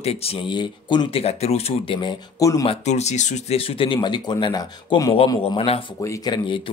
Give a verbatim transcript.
te tiɲɛ ye k'olu tɛ ka terroriste dɛmɛ k'olu ma terroriste soutenir Mali kɔnɔna na ko mɔgɔ mɔgɔ mana fɔ ko Ukraine ye